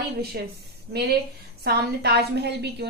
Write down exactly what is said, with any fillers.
विशेष, मेरे सामने ताजमहल भी क्यों